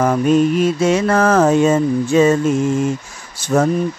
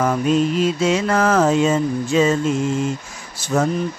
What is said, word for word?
స్వామి ఇదే నాయంజలి స్వంత